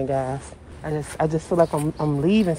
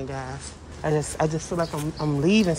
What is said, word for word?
Guys, I just I just feel like I'm I'm leaving